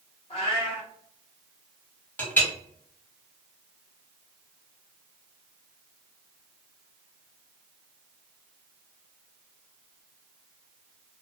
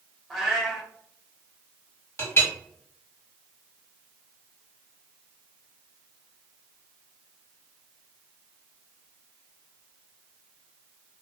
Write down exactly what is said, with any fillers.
(no speech)